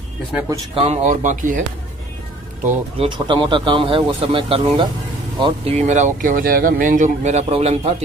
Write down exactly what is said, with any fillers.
इसमें कुछ काम और बाकी है, तो जो छोटा मोटा काम है वो सब मैं कर लूँगा और टीवी मेरा ओके हो जाएगा। मेन जो मेरा प्रॉब्लम था